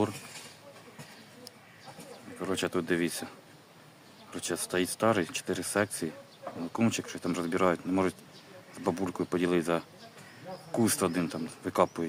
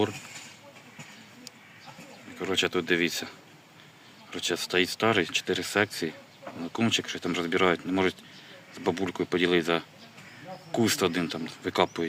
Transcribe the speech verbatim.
Коротше, тут дивіться. Коротше, стоїть старий, чотири секції. Кумчик, що там розбирають, не можуть з бабулькою поділити за куст один, там викапують.